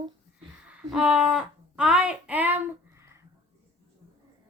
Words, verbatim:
Uh, I am